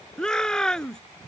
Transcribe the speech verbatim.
Loose!